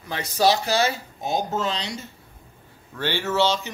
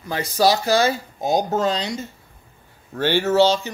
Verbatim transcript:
my sockeye all brined, ready to rock and